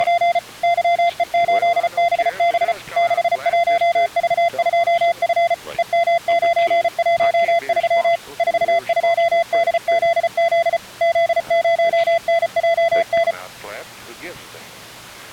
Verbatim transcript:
(no speech)